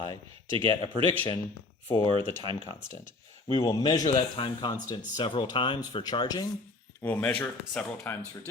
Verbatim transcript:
to get a prediction for the time constant. We will measure that time constant several times for charging. We'll measure it several times for